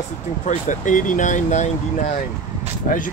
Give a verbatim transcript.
Listing price at eighty-nine ninety-nine. As you